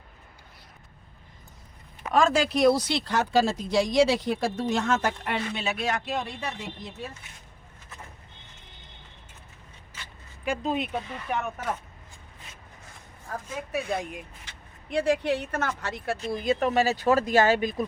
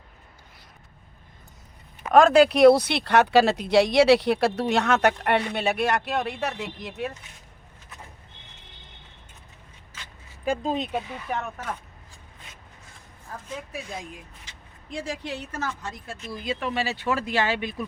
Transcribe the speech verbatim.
और देखिए उसी खाद का नतीजा, ये देखिए कद्दू यहाँ तक एंड में लगे आके, और इधर देखिए फिर कद्दू ही कद्दू चारों तरफ। अब देखते जाइए, ये देखिए इतना भारी कद्दू, ये तो मैंने छोड़ दिया है बिल्कुल